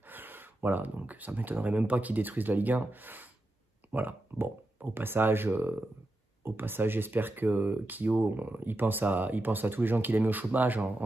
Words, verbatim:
Voilà, donc ça ne m'étonnerait même pas qu'ils détruisent la Ligue un. Voilà, bon, au passage, euh, au passage j'espère que Kyo, il pense à, il pense à tous les gens qu'il a mis au chômage en,